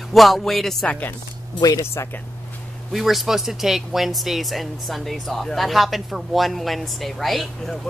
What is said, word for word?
Well, wait a second. Wait a second. We were supposed to take Wednesdays and Sundays off. Yeah, that happened for one Wednesday, right? Yeah.